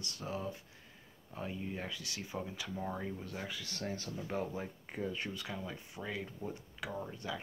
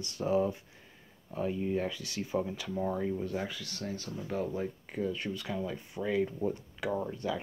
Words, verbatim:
stuff. Uh, you actually see fucking Tamari was actually saying something about like uh, she was kind of like afraid what guards actually